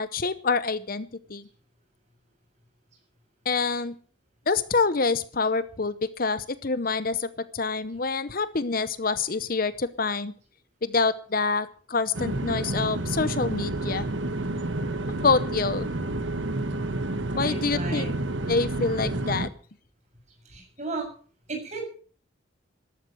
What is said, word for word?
that shape our identity. And nostalgia is powerful because it reminds us of a time when happiness was easier to find without the constant noise of social media. How about you? Why Right, do you think right. they feel like that? Well, it hit